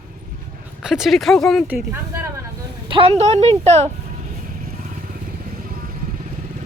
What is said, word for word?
खिचडी खाऊ का म्हणते ती. थांब दोन मिनिटं.